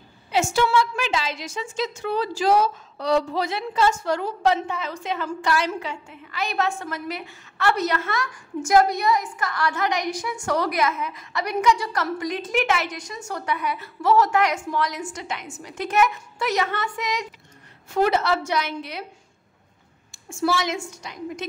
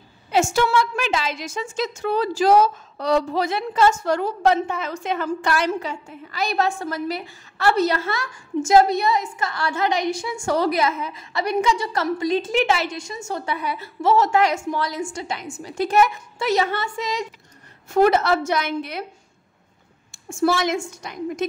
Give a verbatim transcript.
Stomach में digestion के through जो भोजन का स्वरूप बनता है उसे हम कायम कहते हैं। आई बात समझ में। अब यहाँ जब यह इसका आधा डाइजेशन हो गया है, अब इनका जो कम्प्लीटली डाइजेशन होता है वो होता है स्मॉल इंटेस्टाइन्स में, ठीक है। तो यहाँ से फूड अब जाएंगे स्मॉल इंटेस्टाइन में, ठीक।